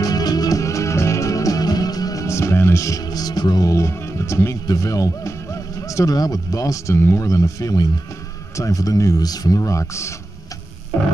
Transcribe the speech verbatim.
Spanish Stroll. That's Mink DeVille. Started out with Boston, More Than a Feeling. Time for the news from the Rocks.